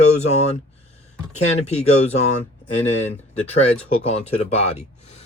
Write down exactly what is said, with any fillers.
goes on, canopy goes on, and then the treads hook onto the body.